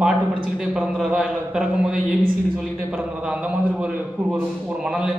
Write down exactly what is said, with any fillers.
பாட்டு படிச்சுக்கிட்டே பிறந்துறதா, இல்லை பிறக்கும் போதே ஏபிசிடி சொல்லிக்கிட்டே பிறந்துறதா, அந்த மாதிரி ஒரு ஒரு ஒரு மனநிலை